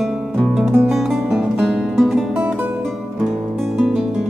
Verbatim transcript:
(no speech)